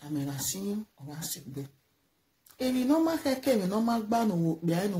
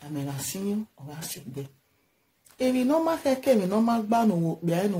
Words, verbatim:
amena sinu oga shigbe emi no ma keke emi no ma gba no wo pe enu